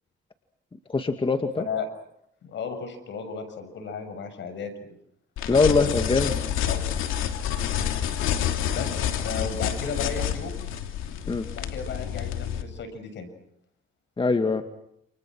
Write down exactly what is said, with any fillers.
تخش بطولات وبتاع؟ اه. آه، بخش بطولات وبكسب وكل حاجه ومعايا شهادات و... لا والله، طب جامد. بس آه وبعد كده بريح يوم. مم. بعد كده بقى ارجع انزل السايكل دي تاني. ايوه.